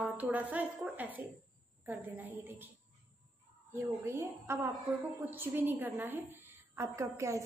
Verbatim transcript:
थोड़ा सा इसको ऐसे कर देना है। ये देखिए ये हो गई है। अब आपको को कुछ भी नहीं करना है, आपका क्या